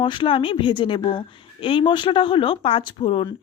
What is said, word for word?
মশলা আমি ভেজে নেব। এই মশলাটা হলো পাঁচ ফোড়ন।